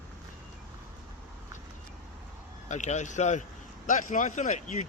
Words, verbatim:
Okay, so that's nice, isn't it? You